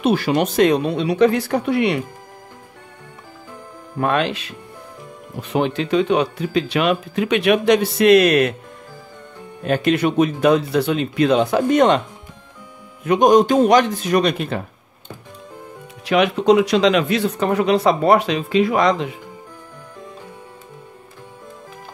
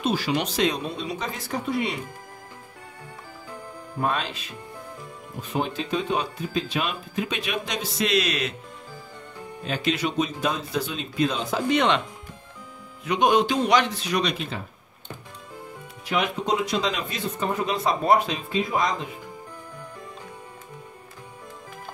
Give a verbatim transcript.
cartucho, eu não sei, eu, não, eu nunca vi esse cartuchinho. Mas são oitenta e oito, ó, Triple Jump. Triple Jump deve ser é aquele jogo das Olimpíadas lá, sabia lá. Jogou, eu tenho um ódio desse jogo aqui, cara. Eu tinha ódio porque quando eu tinha Dynavision eu ficava jogando essa bosta e eu fiquei enjoado.